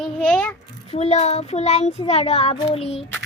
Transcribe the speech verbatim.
हे फुलं फुलांची झाडं, आबोली,